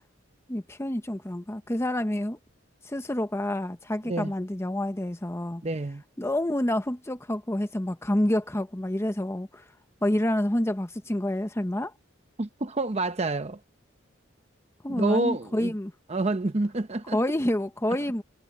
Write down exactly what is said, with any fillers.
이 표현이 좀 그런가? 그 사람이 스스로가 자기가 네, 만든 영화에 대해서 네. 너무나 흡족하고 해서 막 감격하고 막 이래서 막 일어나서 혼자 박수 친 거예요, 설마? 맞아요. 그러면 완 거의, 너, 어, 거의, 거의